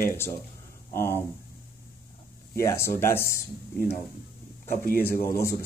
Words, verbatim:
Yeah, so, um, yeah, so that's, you know, a couple years ago, those were the